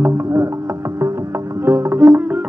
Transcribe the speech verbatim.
Evet.